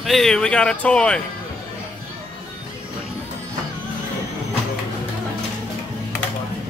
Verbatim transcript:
Hey, we got a toy.